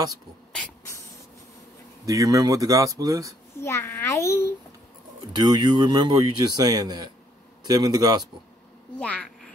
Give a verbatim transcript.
Gospel. Do you remember what the gospel is? Yeah. Do you remember, or are you just saying that? Tell me the gospel. Yeah.